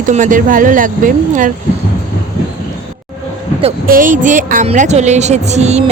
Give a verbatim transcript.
তোমাদের ভালো লাগবে। আর তো এই যে আমরা চলে এসেছি